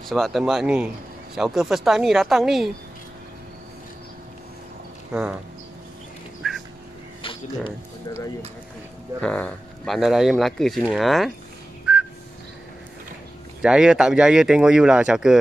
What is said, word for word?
Sebab tembak ni Xiaoke first time ni datang ni. Ha. Ha. Bandaraya Melaka. Ha. Bandaraya Melaka sini ha. Berjaya tak berjaya tengok you lah Xiaoke.